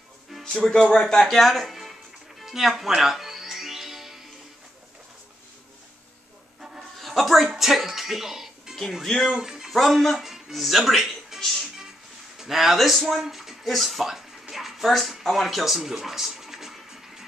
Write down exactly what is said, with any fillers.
Should we go right back at it? Yeah, why not? A breathtaking view from the bridge. Now this one is fun. First, I want to kill some Goombas.